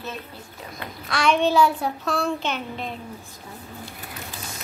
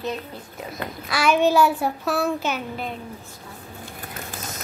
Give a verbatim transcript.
I will also honk and dance.